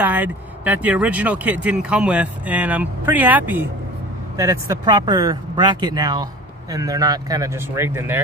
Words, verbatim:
side that the original kit didn't come with, and I'm pretty happy that it's the proper bracket now and they're not kind of just rigged in there.